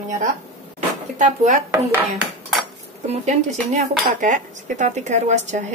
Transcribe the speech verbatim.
menyerap. Kita buat bumbunya. Kemudian di sini aku pakai sekitar tiga ruas jahe.